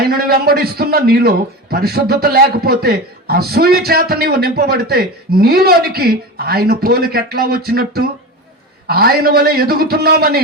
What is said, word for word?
ఆయనను వెంబడిస్తున్న నీలో పరిశుద్ధత లేకపోతే, అసూయ చేత నీవు నింపబడితే నీలోనికి ఆయన పోలిక ఎట్లా వచ్చినట్టు? ఆయన వలె ఎదుగుతున్నామని